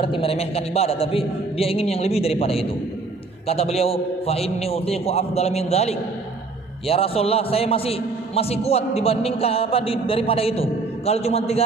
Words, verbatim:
berarti meremehkan ibadah, tapi dia ingin yang lebih daripada itu. Kata beliau, fa inni utiqu afdal min dzalik. Ya Rasulullah, saya masih masih kuat dibandingkan apa di, daripada itu. Kalau cuma tiga